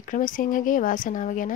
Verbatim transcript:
වික්‍රමසිංහගේ වාසනාව ගැන